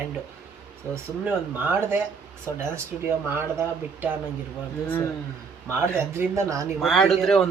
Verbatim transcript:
And so ಸುಮ್ಮನೆ ಒಂದು ಮಾಡಿದೆ, ಸೊ ಡ್ಯಾನ್ಸ್ ಸ್ಟುಡಿಯೋ ಮಾಡ್ದ ಬಿಟ್ಟ ಅನ್ನಂಗಿರ್ಬಾರ್ದು. ಸೊ ಮಾಡಿದೆ, ಅದರಿಂದ ನಾನು ಮಾಡಿದ್ರೆ